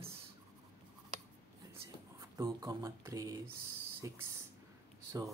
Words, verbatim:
L C M of two comma three is six. So